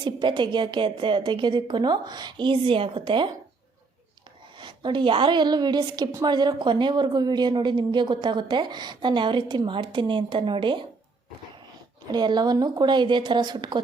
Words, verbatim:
ಸಿಪ್ಪೆ ತೆಗಿಯೋಕ್ಕೆ ತೆಗಿಯೋದಕ್ಕೂ ಈಸಿ ಆಗುತ್ತೆ. ನೋಡಿ, ಯಾರು ಎಲ್ಲೂ ವೀಡಿಯೋ ಸ್ಕಿಪ್ ಮಾಡಿದಿರೋ ಕೊನೆವರೆಗೂ ವೀಡಿಯೋ ನೋಡಿ, ನಿಮಗೆ ಗೊತ್ತಾಗುತ್ತೆ ನಾನು ಯಾವ ರೀತಿ ಮಾಡ್ತೀನಿ ಅಂತ. ನೋಡಿ ನೋಡಿ ಎಲ್ಲವನ್ನೂ ಕೂಡ ಇದೇ ಥರ ಸುಟ್ಕೊ